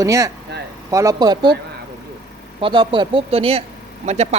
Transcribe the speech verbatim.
ตัวเนี้ยพอเราเปิดปุ๊บพอเราเปิดปุ๊บตัวนี้มันจะ